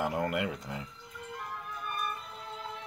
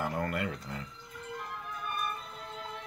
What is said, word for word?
on everything.